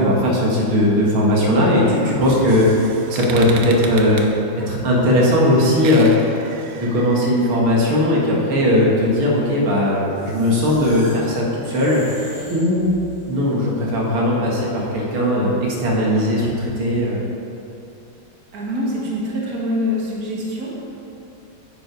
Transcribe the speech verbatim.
pour faire ce type de, de formation-là, et tu, tu penses que ça pourrait peut-être euh, être intéressant aussi euh, de commencer une formation et qu'après euh, te dire ok bah je me sens de faire ça tout seul, ou non, je préfère vraiment passer par quelqu'un, euh, externaliser, sous-traiter. Euh,